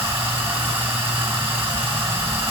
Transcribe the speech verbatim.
(no speech)